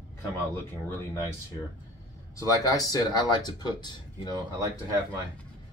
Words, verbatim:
come out looking really nice here. So like I said, I like to put, you know, I like to have my